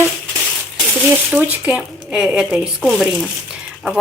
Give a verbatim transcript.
две штучки этой скумбрии.